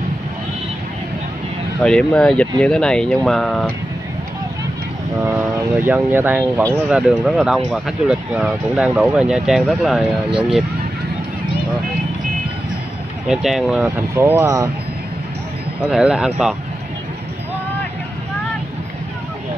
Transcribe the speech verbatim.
thời điểm dịch như thế này nhưng mà uh, người dân Nha Trang vẫn ra đường rất là đông và khách du lịch uh, cũng đang đổ về Nha Trang rất là nhộn nhịp. uh, Nha Trang là thành phố uh, có thể là an toàn.